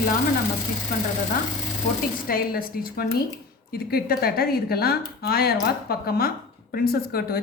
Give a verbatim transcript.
இல்லாமல் நம்ம ஸ்டிச் பண்ணுறதை தான் பொட்டிக் ஸ்டைலில் ஸ்டிச் பண்ணி இது கிட்டத்தட்ட இதுக்கெல்லாம் ஆயிரம் ரூபாய்க்கு பக்கமாக பிரின்சஸ் ஸ்கர்ட் வச்சு